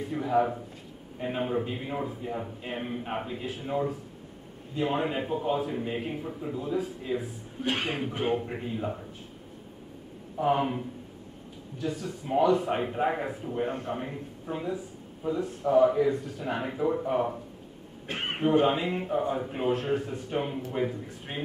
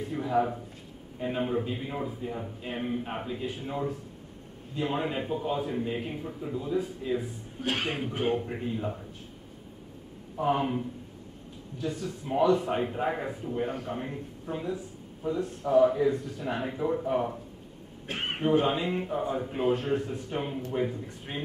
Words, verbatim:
If you have n number of D B nodes, if you have m application nodes, the amount of network calls you're making for, to do this is can grow pretty large. Um, just a small sidetrack as to where I'm coming from this for this uh, is just an anecdote. Uh, we were running a, a closure system with extreme